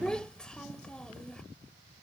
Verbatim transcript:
Mitt